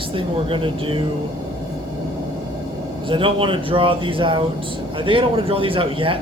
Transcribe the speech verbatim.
Next thing we're going to do is I don't want to draw these out. I think I don't want to draw these out yet.